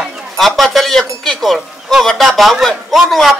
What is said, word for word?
ਆਪਾਂ ਚਲੀਏ ਕੁੱਕੀ ਕੋਲ ਉਹ ਵੱਡਾ ਬਾਹੂ ਹੈ ਉਹਨੂੰ